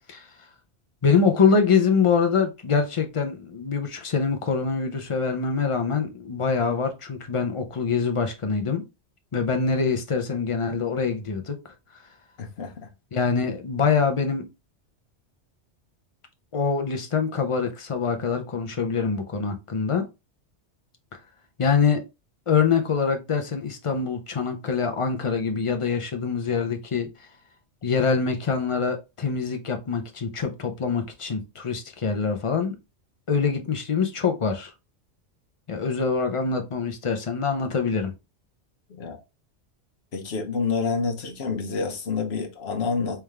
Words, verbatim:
Benim okulda gezim bu arada gerçekten bir buçuk senemi koronavirüse vermeme rağmen bayağı var. Çünkü ben okul gezi başkanıydım. Ve ben nereye istersem genelde oraya gidiyorduk. Yani bayağı benim o listem kabarık, sabaha kadar konuşabilirim bu konu hakkında. Yani örnek olarak dersen İstanbul, Çanakkale, Ankara gibi ya da yaşadığımız yerdeki yerel mekanlara temizlik yapmak için, çöp toplamak için turistik yerler falan öyle gitmişliğimiz çok var. Ya özel olarak anlatmamı istersen de anlatabilirim. Ya, peki bunları anlatırken bize aslında bir anı anlat